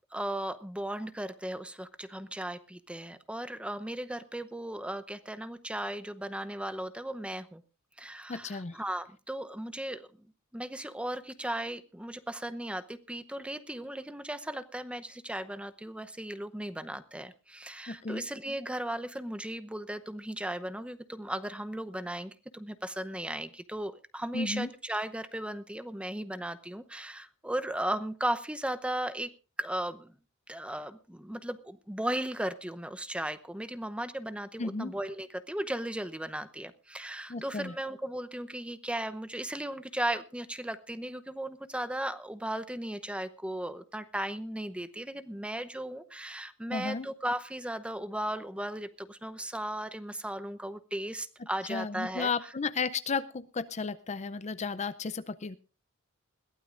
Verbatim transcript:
अ, bond करते हैं उस वक़्त जब हम चाय पीते हैं और अ, मेरे घर पे वो अ, कहते हैं ना वो चाय जो बनाने वाला होता है वो मैं हूँ। अच्छा। हाँ, तो मुझे मैं किसी और की चाय मुझे पसंद नहीं आती, पी तो लेती हूँ लेकिन मुझे ऐसा लगता है मैं जैसे चाय बनाती हूँ वैसे ये लोग नहीं बनाते हैं। ओके। तो इसलिए घर वाले फिर मुझे ही बोलते हैं तुम ही चाय बनाओ क्योंकि तुम अगर हम लोग बनाएँगे कि तुम्हें पसंद नहीं आएगी। तो हुँ, हमेशा हुँ। जब चाय घर पे बनती है वो मैं ही बनाती हूँ और अम, काफ़ी ज़्यादा एक अ अ, मतलब बॉयल करती हूँ मैं उस चाय को। मेरी मम्मा जब बनाती है वो हुँ, उतना हुँ। बॉयल नहीं करती, वो जल्दी-जल्दी बनाती है। तो अच्छा। फिर मैं उनको बोलती हूँ कि ये क्या है? मुझे इसलिए उनकी चाय उतनी अच्छी लगती नहीं क्योंकि वो उनको ज़्यादा उबालती नहीं है चाय को, उतना टाइम नहीं देती। लेकिन मैं जो हूँ, हाँ, मैं हाँ। तो काफ़ी ज़्यादा उबाल-उबाल के जब तक उसमें वो सारे मसालों का वो टेस्ट आ अच्छा, जाता मतलब है। आपको ना एक्स्ट्रा कुक अच्छा लगता है मतलब ज़्यादा अच्छे से पकी हुई।